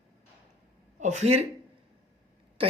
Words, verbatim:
और फिर